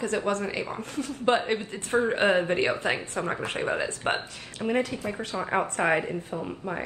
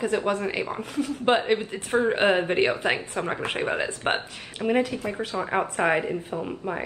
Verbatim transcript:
because it wasn't Avon. But it, it's for a video thing, so I'm not gonna show you what it is. But I'm gonna take my croissant outside and film my